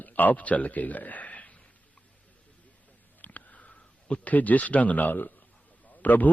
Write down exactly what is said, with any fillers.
ਆਪ ਚੱਲ ਕੇ ਗਏ। ਉੱਥੇ ਜਿਸ ਢੰਗ ਨਾਲ ਪ੍ਰਭੂ